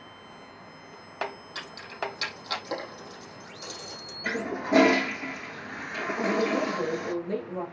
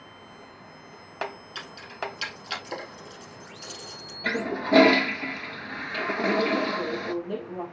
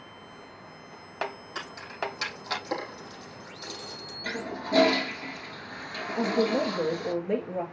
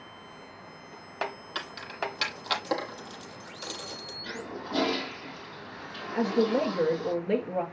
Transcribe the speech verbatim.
As the river or lake rock